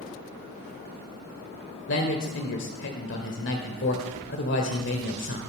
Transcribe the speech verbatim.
Len makes fingers tightened on his knife and fork, otherwise he made no sound.